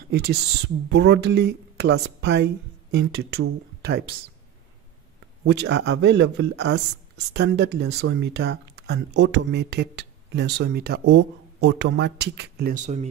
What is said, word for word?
It is broadly classified into two types, which are available as standard lensometer and automated lensometer or automatic lensometer.